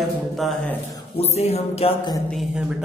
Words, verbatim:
होता है उसे हम क्या कहते हैं बेटा?